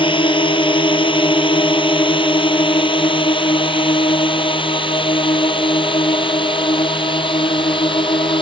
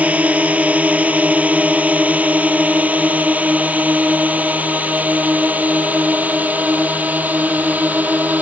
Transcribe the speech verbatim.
(no speech)